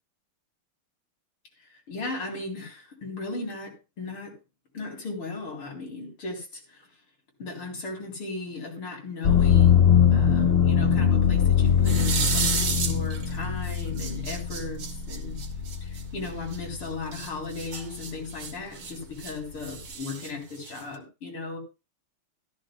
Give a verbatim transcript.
Yeah, I mean, really not not not too well. I mean, just the uncertainty of not knowing, um, you know, kind of a place that you put in so much of your time and efforts and you know, I've missed a lot of holidays and things like that just because of working at this job, you know.